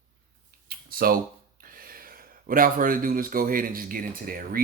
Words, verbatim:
So without further ado, let's go ahead and just get into that.